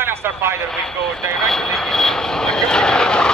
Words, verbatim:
Starfighter will go directly